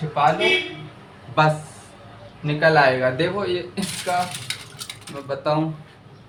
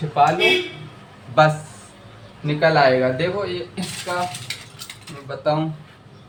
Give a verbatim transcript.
छिपा लो, बस निकल आएगा। देखो ये इसका मैं बताऊं